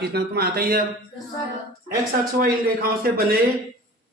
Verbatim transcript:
खींचना तुम्हें आता ही है। एक्स अक्ष व इन रेखाओं से बने